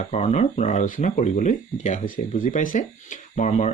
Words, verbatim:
ব্যাকৰণৰ পুনৰালোচনা কৰিবলৈ দিয়া হৈছে বুজি পাইছে মৰমৰ